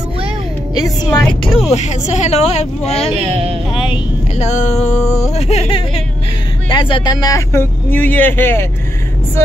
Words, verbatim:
It's my clue. So hello everyone. Hello. Hi. Hello. That's a New Year. So